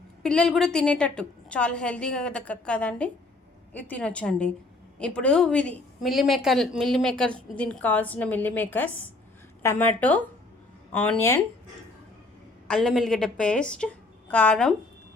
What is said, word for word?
పిల్లలు కూడా తినేటట్టు చాలా హెల్తీగా కదా కదండి, ఇది తినొచ్చండి. ఇప్పుడు ఇది మిల్లీ మేకర్ మిల్లీ మేకర్ దీనికి కావాల్సిన మిల్లీ మేకర్స్ టమాటో, ఆనియన్, అల్లం ఎల్లిగడ్డ పేస్ట్, కారం,